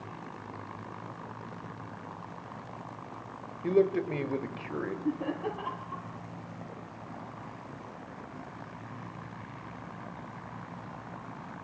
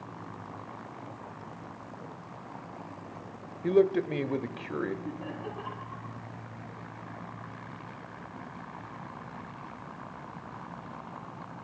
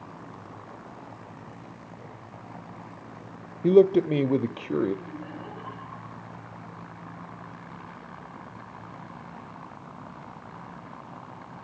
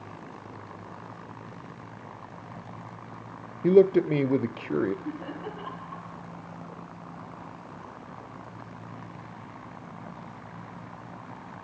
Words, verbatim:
He looked at me with a curious...